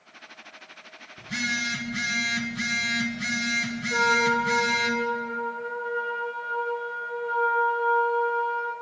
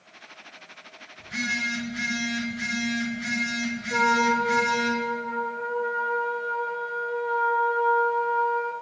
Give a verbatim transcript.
(no speech)